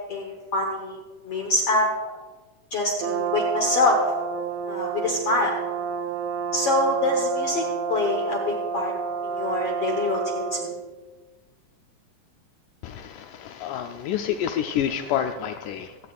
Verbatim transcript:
a funny memes app just to wake myself uh, with a smile. So, does music play a big part in your daily routine too? Um, music is a huge part of my day.